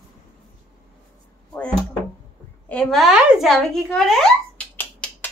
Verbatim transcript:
ওই দেখো এবার যাবে কি করে